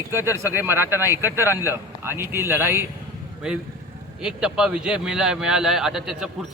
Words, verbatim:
एकत्र सगळे मराठ्यांना एकत्र आणलं आणि ती लढाई एक टप्पा विजय मिळाला मिळालाय. आता त्याचं पुढचं